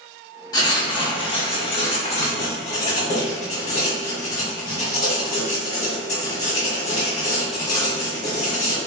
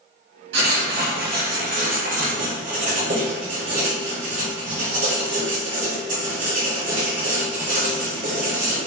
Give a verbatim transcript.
(no speech)